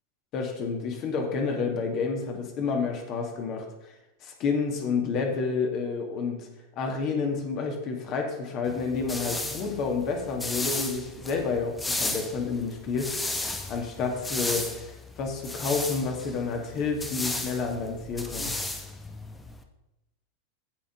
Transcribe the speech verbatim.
Das stimmt. Ich finde auch generell bei Games hat es immer mehr Spaß gemacht, Skins und Level äh, und Arenen zum Beispiel freizuschalten, indem man halt gut war und besser wurde, um sich selber ja auch zu verbessern in dem Spiel, anstatt äh, was zu kaufen, was dir dann halt hilft, wie du schneller an dein Ziel kommst.